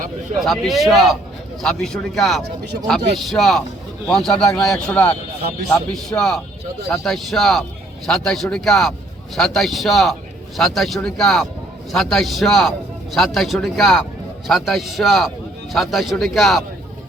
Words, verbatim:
ছাব্বিশশো ছাব্বিশশো টাকা ছাব্বিশশো পঞ্চাশ টাকা না একশো টাকা ছাব্বিশশো সাতাইশশো সাতাইশশো টাকা সাতাইশশো সাতাইশশো টাকা সাতাইশশো সাতাইশশো টাকা সাতাইশশো সাতাইশশো টাকা